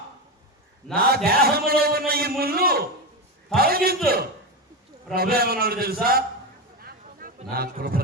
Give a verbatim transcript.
నా దేహంలో ఉన్న ఈ ముళ్ళు తొలగించు. ప్రభు ఏమన్నాడు తెలుసా? నా కృప